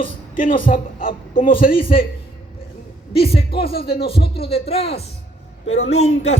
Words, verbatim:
que nos, como se dice, dice cosas de nosotros detrás, pero nunca